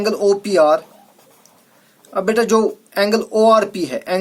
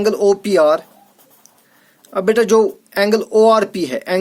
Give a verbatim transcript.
Angle O P R. अब बेटा जो एंगल ओ आर पी है,